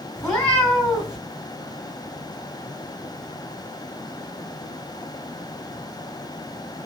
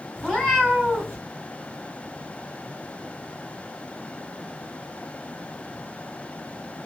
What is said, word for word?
(no speech)